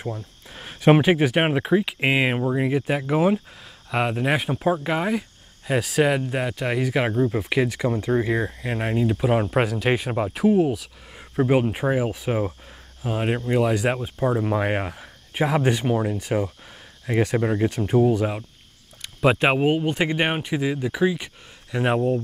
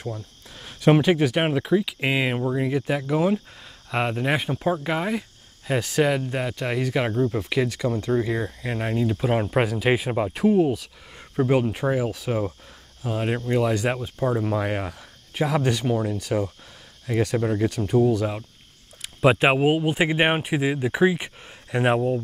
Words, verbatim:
one. So I'm gonna take this down to the creek and we're gonna get that going. Uh, the national park guy has said that uh, he's got a group of kids coming through here and I need to put on a presentation about tools for building trails. So uh, I didn't realize that was part of my uh, job this morning. So I guess I better get some tools out. But uh, we'll, we'll take it down to the, the creek and uh, we'll